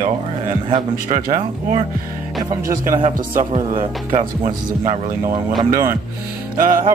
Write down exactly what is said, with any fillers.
and have them stretch out, or if I'm just gonna have to suffer the consequences of not really knowing what I'm doing. Uh,